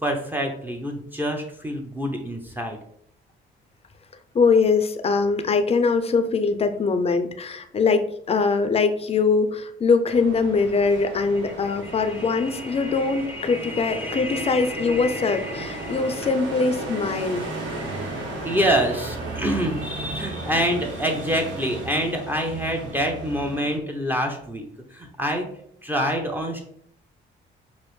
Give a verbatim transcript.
perfectly. You just feel good inside. Oh yes, um, I can also feel that moment, like uh, like you look in the mirror and uh, for once you don't critica- criticize yourself, you simply smile. Yes, and exactly. And I had that moment last week. I tried on